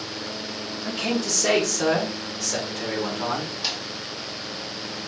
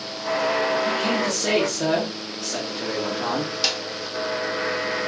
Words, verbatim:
"I came to say, sir," the secretary went on,